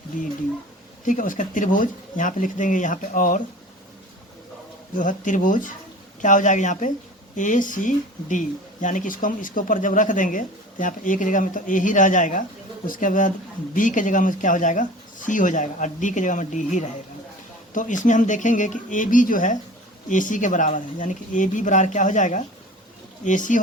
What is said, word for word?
B D, ठीक है। उसका त्रिभुज यहाँ पे लिख देंगे, यहाँ पे और जो है त्रिभुज क्या हो जाएगा यहाँ पे ए सी डी, यानी कि इसको हम इसके ऊपर जब रख देंगे तो यहाँ पे ए की जगह में तो ए ही रह जाएगा, उसके बाद बी के जगह में क्या हो जाएगा सी हो जाएगा और डी के जगह में डी ही रहेगा। तो इसमें हम देखेंगे कि ए बी जो है ए सी के बराबर है, यानी कि ए बी बराबर क्या हो जाएगा ए सी